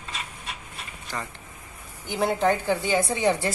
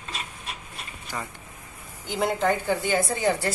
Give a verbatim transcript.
ये मैंने टाइट कर दिया है सर, ये एडजस्ट